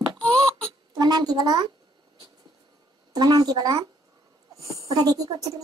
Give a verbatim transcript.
তোমার নাম কি বলো? তোমার নাম কি বলো? ওটা দেখি করছো তুমি?